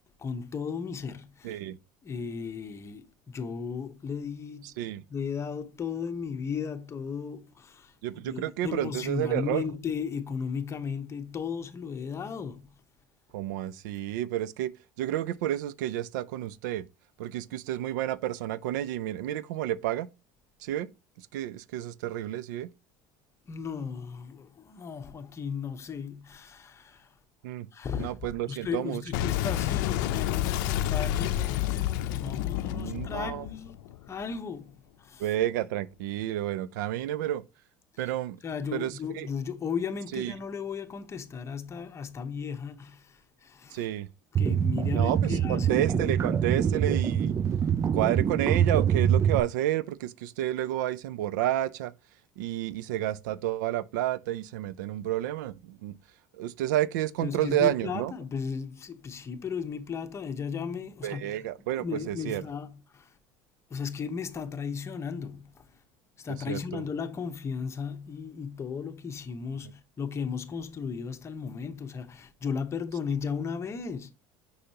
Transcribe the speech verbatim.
con todo mi ser. Sí, Eh, yo le di, sí. le he dado todo en mi vida, todo Yo, yo eh, creo que de pronto ese es el error. emocionalmente, económicamente, todo se lo he dado. ¿Cómo así? Pero es que yo creo que por eso es que ella está con usted. Porque es que usted es muy buena persona con ella y mire, mire cómo le paga. ¿Sí ve? Es que, es que eso es terrible, ¿sí ve? No, no, Joaquín, no sé. Mm, no, pues lo ¿Usted, siento usted mucho. qué está haciendo? Tomemos unos tragos, tomamos unos No. tragos, algo. Venga, tranquilo, bueno, camine, pero, O pero, sea, pero yo, es yo, que, yo, yo obviamente ya sí, no le voy a contestar a esta, a esta vieja sí. que mire a ver No, qué pues hace. contéstele, contéstele y cuadre con ella o qué es lo que va a hacer, porque es que usted luego va y se emborracha y, y se gasta toda la plata y se mete en un problema. Mm, Usted sabe que es Pero es que control de es mi daños, ¿no? plata, pues, sí, pues sí, pero es mi plata, ella ya me, o sea, Venga, bueno, me, pues es me cierto, está, o sea, es que me está traicionando, está es cierto. traicionando la confianza y, y todo lo que hicimos, lo que hemos construido hasta el momento, o sea, yo la perdoné ya una vez,